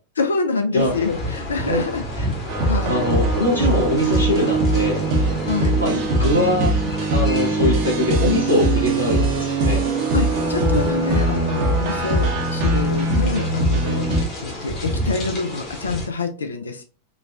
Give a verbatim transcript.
そうなんでいや、すよ。あの、もちろんお味噌汁なんで、まあ、具は、あの、そういった具でお味噌を入れてあるんですよね。はい、ちょっとね、あの、そうなんですよ。液体の部分がちゃんと入ってるんです。